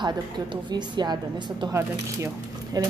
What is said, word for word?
Porque eu tô viciada nessa torrada aqui, ó. Ela